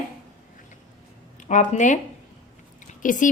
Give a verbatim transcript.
आपने किसी